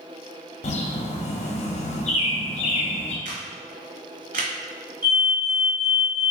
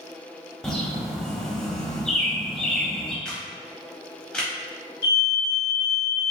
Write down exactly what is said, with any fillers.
(no speech)